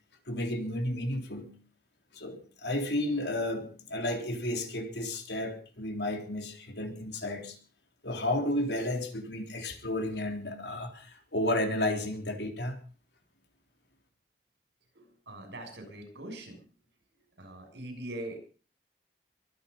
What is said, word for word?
to make it meaning- meaningful. So I feel uh, like if we skip this step, we might miss hidden insights. So how do we balance between exploring and uh, over analyzing the data? Uh, that's a great question. Uh, E D A